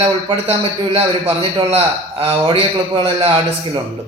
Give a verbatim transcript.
ഉൾപ്പെടുത്താൻ പറ്റില്ല. അവർ പറഞ്ഞിട്ടുള്ള ഓഡിയോ ക്ലിപ്പുകളെല്ലാം ആ ഡിസ്കിലുണ്ട്.